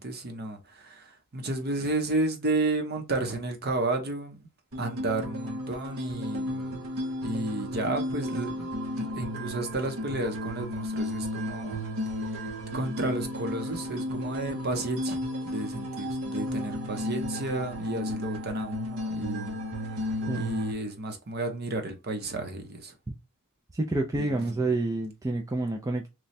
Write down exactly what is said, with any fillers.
sino muchas veces es de montarse en el caballo, andar un montón y, y ya, pues l- incluso hasta las peleas con los monstruos es como contra los colosos, es como de paciencia, de sentir, de tener paciencia y así lo botan a uno y, y es más como de admirar el paisaje y eso. Sí, creo que Y digamos ahí tiene como una conexión.